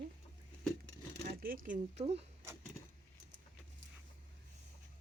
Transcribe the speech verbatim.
আগে কিন্তু